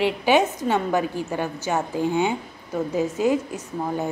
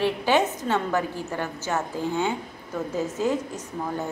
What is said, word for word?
greatest number की तरफ जाते हैं तो दिस इज स्मॉलेस्ट